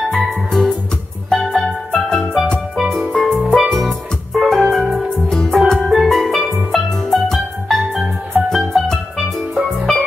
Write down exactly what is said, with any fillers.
(no speech)